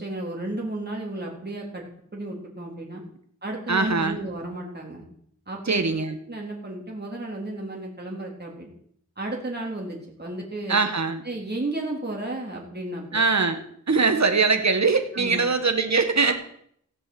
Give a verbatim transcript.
சரிங்களா, ஒரு ரெண்டு, மூணு நாள் இவங்கள அப்படியே கட் பண்ணி விட்டுட்டோம் அப்படின்னா, அடுத்த நாள் ஆஹா. வந்து இவங்க வரமாட்டாங்க. அப்படின்னு சரிங்க. சொல்லிட்டு நான் என்ன பண்ணிட்டேன், மொத நாள் வந்து இந்த மாரி நான் கிளம்புறேன் அத்த அப்படின்னு. அடுத்த நாள் வந்துச்சு. வந்துட்டு, ஆஹா. "ஏய் எங்க தான் போற?" அப்படின்னாப்புல. ஆ. சரியான கேள்வி. நீங்க ஆமா. என்ன தான் சொன்னீங்க?